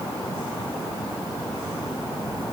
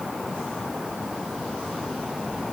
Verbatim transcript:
(no speech)